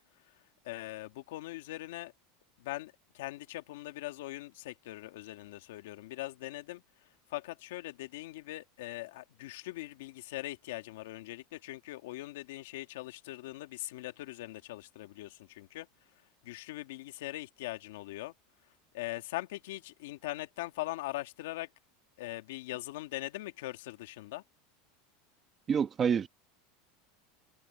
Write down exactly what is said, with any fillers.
Eee, bu konu üzerine ben kendi çapımda biraz oyun sektörü özelinde söylüyorum. Biraz denedim. Fakat şöyle dediğin gibi eee, güçlü bir bilgisayara ihtiyacım var öncelikle. Çünkü oyun dediğin şeyi çalıştırdığında bir simülatör üzerinde çalıştırabiliyorsun çünkü. Güçlü bir bilgisayara ihtiyacın oluyor. Eee, sen peki hiç internetten falan araştırarak eee, bir yazılım denedin mi Cursor dışında? Yok, hayır.